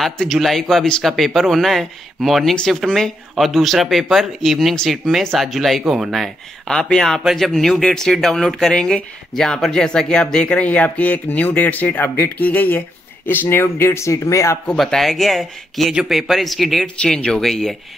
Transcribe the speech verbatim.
सात जुलाई को अब इसका पेपर होना है मॉर्निंग शिफ्ट में और दूसरा पेपर इवनिंग शिफ्ट में सात जुलाई को होना है। आप यहाँ पर जब न्यू डेट शीट डाउनलोड करेंगे, जहाँ पर जैसा कि आप देख रहे हैं ये आपकी एक न्यू डेट शीट अपडेट की गई है। इस न्यू डेट शीट में आपको बताया गया है कि ये जो पेपर है इसकी डेट चेंज हो गई है।